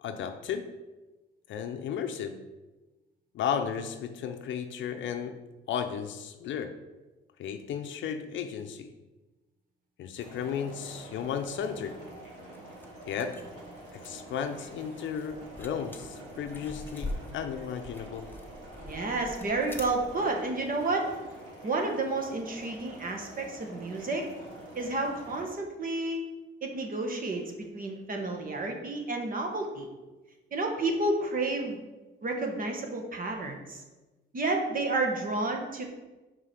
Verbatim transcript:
adaptive, and immersive. Boundaries between creator and audience blur, creating shared agency. Music remains human centered, yet expands into realms previously unimaginable. Yes, very well put. And you know what? One of the most intriguing aspects of music is how constantly it negotiates between familiarity and novelty. You know, people crave recognizable patterns, yet they are drawn to